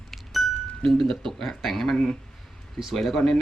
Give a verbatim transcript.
ดึงดึงกระตุกนะแต่งให้มันสวยๆแล้วก็แน่น